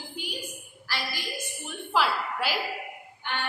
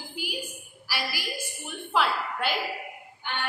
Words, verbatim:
fees and the school fund, right? Uh,